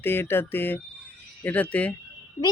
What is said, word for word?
এটাতে এটাতে